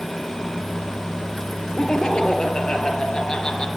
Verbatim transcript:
(no speech)